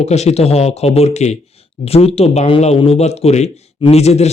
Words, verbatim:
প্রকাশিত হওয়া খবরকে দ্রুত বাংলা অনুবাদ করে নিজেদের